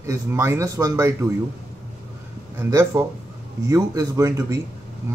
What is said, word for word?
is minus one by two u, and therefore u is going to be